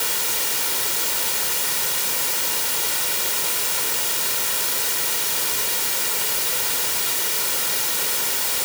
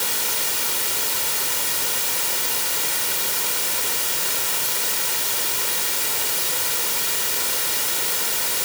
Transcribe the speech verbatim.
(no speech)